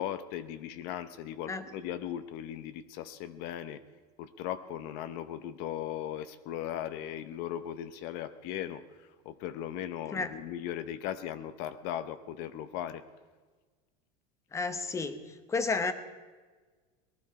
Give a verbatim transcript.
e di vicinanza di qualcuno di adulto che li indirizzasse bene, purtroppo non hanno potuto esplorare il loro potenziale appieno, o perlomeno Eh. nel migliore dei casi hanno tardato a poterlo fare. Eh sì, questa è